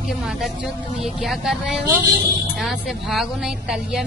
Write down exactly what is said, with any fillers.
के मादरचोद तुम ये क्या कर रहे हो? यहाँ से भागो नहीं तलिया